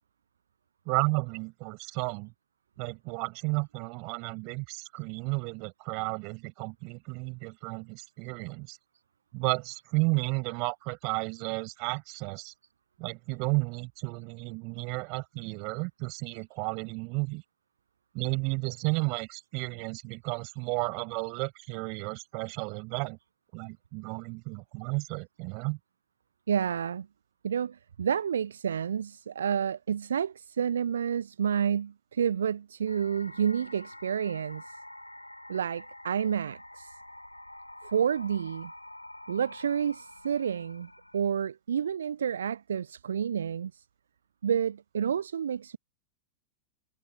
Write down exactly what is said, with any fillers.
Probably for some, like watching a film on a big screen with a crowd is a completely different experience. But streaming democratizes access. Like you don't need to live near a theater to see a quality movie. Maybe the cinema experience becomes more of a luxury or special event, like going to a concert, you know? Yeah, you know, that makes sense. Uh, it's like cinemas might pivot to unique experience like IMAX, four D, luxury sitting, or even interactive screenings. But it also makes